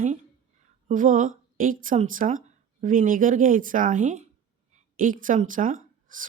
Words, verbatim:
आहे व एक चमचा व्हिनेगर घ्यायचा आहे, एक चमचा